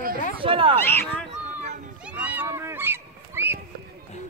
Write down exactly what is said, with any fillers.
Strzelaj!